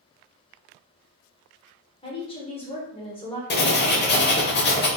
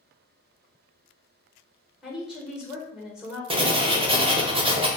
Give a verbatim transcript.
At each of these work minutes, allow